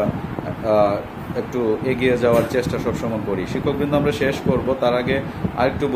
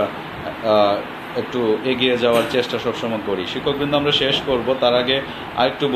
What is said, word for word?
একটু এগিয়ে যাওয়ার চেষ্টা সবসময় করি। শিক্ষকবৃন্দ আমরা শেষ করব, তার আগে আরেকটু